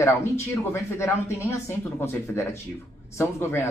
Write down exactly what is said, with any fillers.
Mentira, o governo federal não tem nem assento no Conselho Federativo. São os governadores